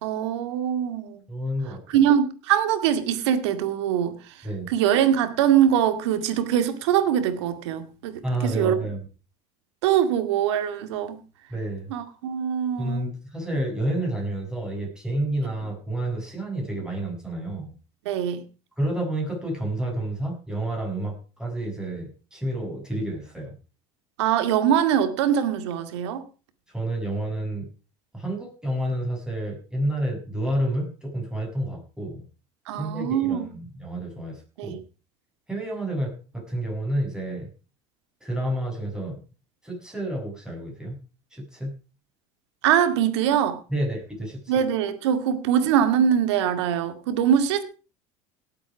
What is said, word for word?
어, 좋은 것 같아요. 그냥 한국에 있을 때도 네. 그 여행 갔던 거 그 지도 계속 쳐다보게 될 것 같아요. 아, 네, 계속 여러 번 맞아요. 또 보고 이러면서. 네. 아, 어, 저는 사실 여행을 다니면서 이게 비행기나 공항에서 시간이 되게 많이 남잖아요. 네. 그러다 보니까 또 겸사겸사 영화랑 음악까지 이제 취미로 들이게 됐어요. 아, 영화는 어떤 장르 좋아하세요? 저는 영화는 한국 영화는 사실 옛날에 느와르물 조금 좋아했던 것 같고 신세계 아, 이런 영화들 좋아했었고 네. 해외 영화들 같은 경우는 이제 드라마 중에서 슈츠라고 혹시 알고 계세요? 슈츠? 아, 미드요? 네네 미드 슈츠. 네네. 저 그거 보진 않았는데 알아요. 그 너무 시,